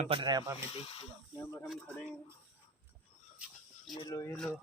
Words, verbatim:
पड़ रहा है अब हमें देखिए यहाँ पर हम खड़े हैं। ये लो ये लो